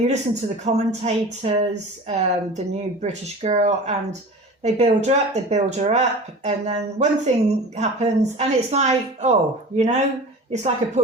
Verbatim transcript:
You listen to the commentators, um, the new British girl, and they build her up, they build her up, and then one thing happens, and it's like, oh, you know, it's like a push.